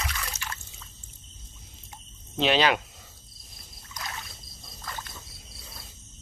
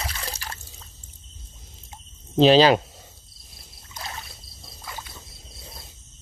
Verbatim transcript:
เหยื่อยัง